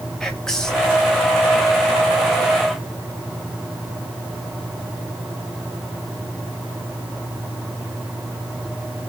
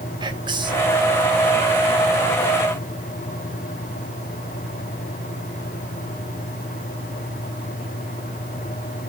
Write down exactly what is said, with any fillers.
X.